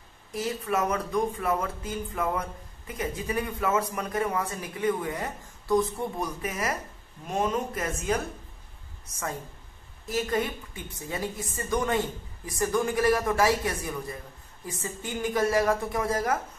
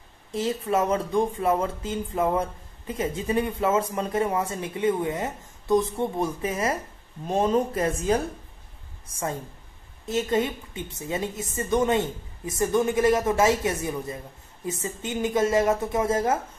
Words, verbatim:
एक फ्लावर, दो फ्लावर, तीन फ्लावर, ठीक है, जितने भी फ्लावर्स बनकर वहां से निकले हुए हैं तो उसको बोलते हैं मोनोकैजियल साइन। एक ही टिप से, यानी इससे दो नहीं, इससे दो निकलेगा तो डाई कैजियल हो जाएगा, इससे तीन निकल जाएगा तो क्या हो जाएगा